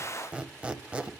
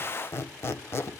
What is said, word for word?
(no speech)